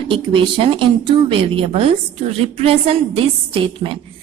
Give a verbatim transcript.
equation in two variables to represent this statement.